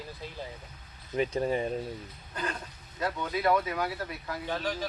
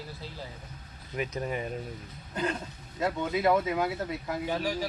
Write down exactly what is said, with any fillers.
ਸਹੀ ਲਾਇਆ ਵਿੱਚ ਲਗਾਇਆ ਰਹੇ ਨੇ ਜੀ ਯਾਰ ਬੋਲੀ ਲਾਓ ਦੇਵਾਂਗੇ ਤਾਂ ਵੇਖਾਂਗੇ।